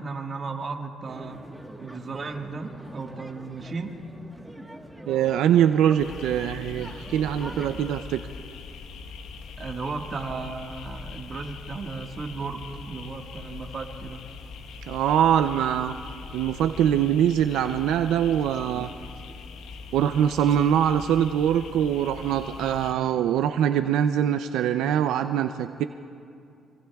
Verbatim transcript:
احنا عملنا مع بعض بتاع الديزاين ده او بتاع الماشين. آه، انهي بروجكت؟ يعني احكي لي عنه كده اكيد هفتكر. اللي هو بتاع البروجكت بتاع سويد بورد اللي هو بتاع المفك كده. اه الم... المفك الانجليزي اللي عملناه ده و... ورحنا صممناه على سوليد وورك ورحنا آه ورحنا جبناه نزلنا اشتريناه وقعدنا نفكك